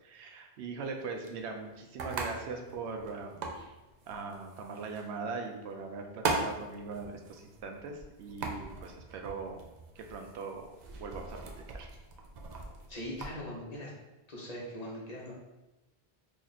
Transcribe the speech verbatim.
Híjole, pues mira, muchísimas gracias por uh, uh, tomar la llamada y por haber platicado conmigo en estos instantes y pues espero que pronto vuelvamos a platicar. Sí, claro, cuando quieras. Tú sabes que cuando quieras, ¿no?